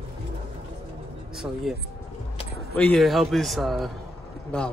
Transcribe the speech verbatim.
So yeah, but yeah, help is uh about